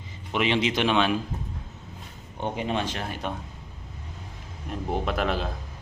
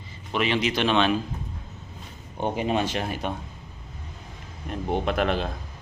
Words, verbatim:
Pero yung dito naman, okay naman siya. Ito. Yan, buo pa talaga.